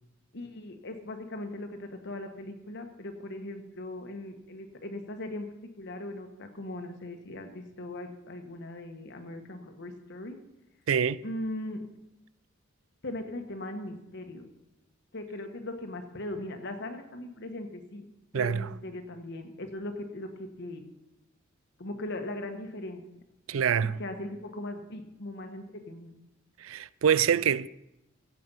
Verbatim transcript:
Y es básicamente lo que trata toda la película, pero por ejemplo, en, en esta, en esta serie en particular o en otra, como no sé si has visto al- alguna de American Horror Story, Sí, mm, te meten el tema del misterio, que creo que es lo que más predomina. La sangre está muy presente, sí, pero el claro, misterio también. Eso es lo que, lo que te, como que la, la gran diferencia y claro. que hace un poco más, vi- como más entretenido. Puede ser que